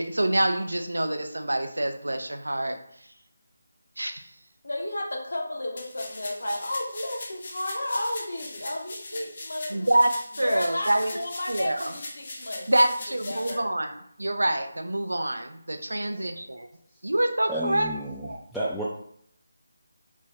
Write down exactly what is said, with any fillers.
And so now you just know that if somebody says bless your heart. No, you have to couple it with something that's like, oh, bless his heart. How old is he? Oh, he's six months. That's true. Girl, I don't want my baby to be six months. That's true. Move on. You're right. The move on. The transition. You were so correct. And that work.